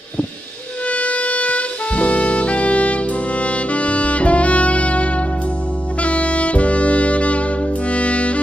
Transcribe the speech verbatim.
(no speech)